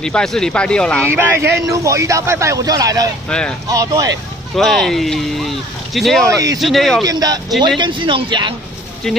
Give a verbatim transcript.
礼拜四、礼拜六啦。礼拜天如果遇到拜拜，我就来了。哎，哦对，所以今天有，今天有，我会跟新荣讲。